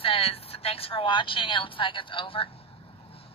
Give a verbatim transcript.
says, thanks for watching. It looks like it's over.